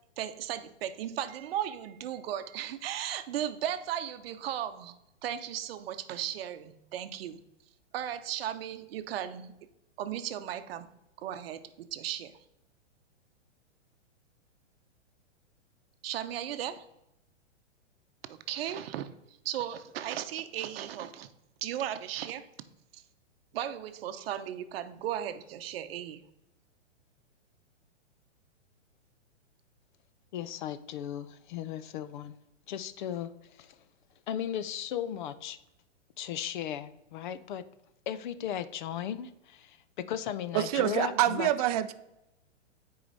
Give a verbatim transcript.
side effect. In fact, the more you do God, the better you become. Thank you so much for sharing. Thank you. All right, Shami, you can unmute your mic and go ahead with your share. Shami, are you there? Okay. So I see A. Do you want to have a share? While we wait for Shami, you can go ahead with your share, A. Yes, I do. Hello, everyone. Just to, I mean, there's so much to share, right? But every day I join, because I'm in Nigeria. Oh, seriously, have we ever had...